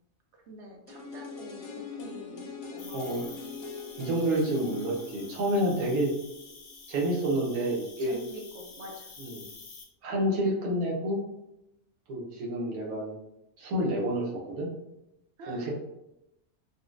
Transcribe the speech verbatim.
근데 첨단들이 이렇게 어, 이 정도일 줄 몰랐지. 처음에는 되게 재밌었는데 이게 재밌고 맞아. 음, 한질 끝내고 또 지금 내가 스물네 번을 썼거든? 공식.